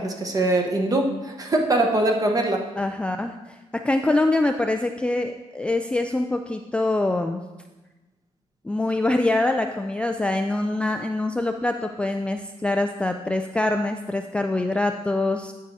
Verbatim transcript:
tienes que ser hindú para poder comerla. Ajá. Acá en Colombia me parece que eh, sí es un poquito muy variada la comida, o sea, en una, en un solo plato pueden mezclar hasta tres carnes, tres carbohidratos,